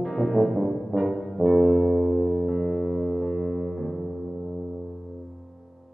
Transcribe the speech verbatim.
(no speech)